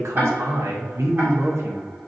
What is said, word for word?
comes by, we will love you.